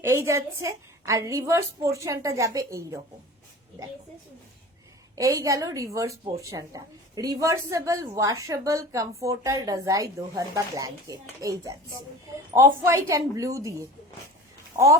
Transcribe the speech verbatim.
এই যাচ্ছে, আর রিভার্স পোর্শনটা যাবে এই রকম। দেখো এই গেল রিভার্স পোর্শনটা। রিভার্সেবল ওয়াশেবল কমফোর্টার রাজাই দোহর বা ব্ল্যাঙ্কেট এই যাচ্ছে অফ হোয়াইট অ্যান্ড ব্লু দিয়ে। অফ